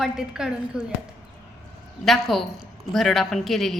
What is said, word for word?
वाटीत काढून घेऊयात. दाखव भरड आपण केलेली.